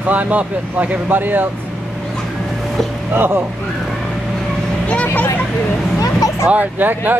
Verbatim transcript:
Climb up it like everybody else. Oh. You wanna play some? You wanna play some? All right, Jack. Now